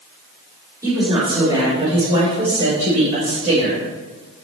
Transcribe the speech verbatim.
He was not so bad, but his wife was said to be a stinger.